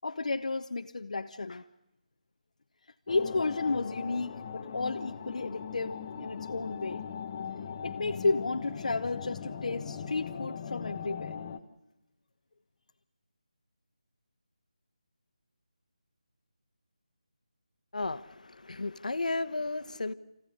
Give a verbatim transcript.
or potatoes mixed with black chana. Each version was unique but all equally addictive in its own way. It makes me want to travel just to taste street food from everywhere. Ah, I have a similar